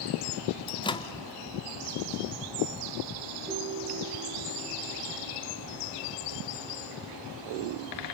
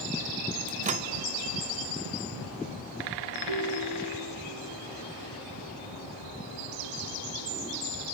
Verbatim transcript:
(no speech)